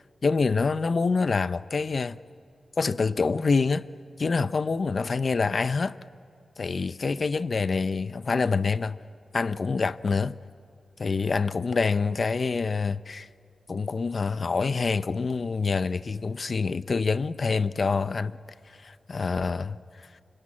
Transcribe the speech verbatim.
Giống như nó nó muốn nó là một cái ờ, có sự tự chủ riêng á, chứ nó không có muốn là nó phải nghe lời ai hết. Thì cái cái vấn đề này không phải là mình em đâu, anh cũng gặp nữa. Thì anh cũng đang cái ờ, cũng cũng ờ, hỏi han, cũng nhờ người này kia cũng suy nghĩ tư vấn thêm cho anh. Ờ,